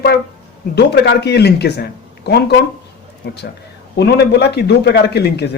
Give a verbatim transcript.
पर दो प्रकार की ये लिंकेज हैं। कौन कौन? अच्छा, उन्होंने बोला कि दो प्रकार के लिंकेज है।